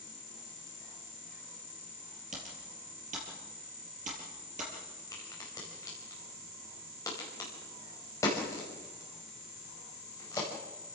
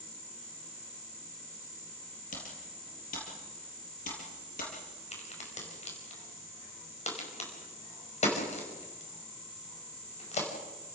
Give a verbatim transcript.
(no speech)